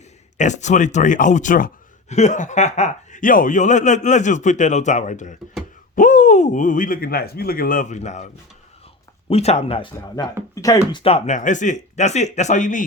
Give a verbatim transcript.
S twenty-three Ultra. yo, yo, let, let, let's just put that on top right there. Woo, we looking nice. We looking lovely now. We top notch now. Now, we can't be stopped now. That's it. That's it. That's all you need.